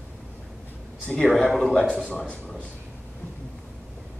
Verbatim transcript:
See here, I have a little exercise for us.